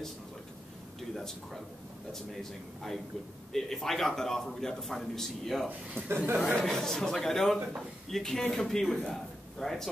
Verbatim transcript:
And I was like, dude, that's incredible. That's amazing. I would, if I got that offer, we'd have to find a new C E O. Right? So I was like, I don't, you can't compete with that, right? So